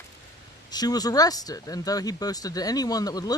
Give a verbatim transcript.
She was arrested, and though he boasted to anyone that would listen